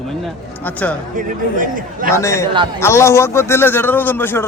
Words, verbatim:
আচ্ছা, মানে আল্লাহু আকবার দিলে যেটার ওজন বেশি